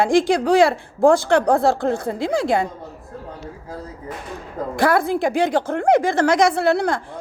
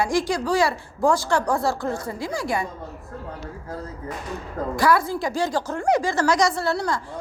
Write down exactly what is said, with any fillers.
Iki bu yer boshqa bozor qilinsin demagan. Korzinka bu yerga qurilmaydi. Bu yerda magazinlar nima?